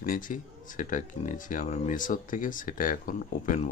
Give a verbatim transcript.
কিনেছি সেটা কিনেছি আমরা মেসোর থেকে, সেটা এখন ওপেন